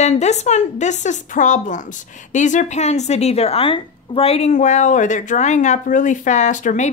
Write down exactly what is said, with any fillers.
Then this one, this is problems. These are pens that either aren't writing well or they're drying up really fast, or maybe